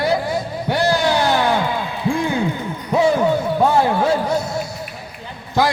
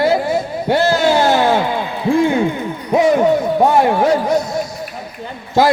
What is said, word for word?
He won by runs.